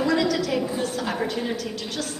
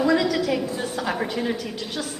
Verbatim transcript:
I wanted to take this opportunity to just